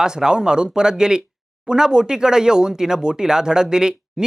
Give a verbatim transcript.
तास राऊंड मारून परत गेली. पुन्हा बोटीकडे येऊन तिनं बोटीला धडक दिली.